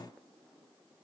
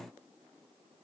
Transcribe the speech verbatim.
(no speech)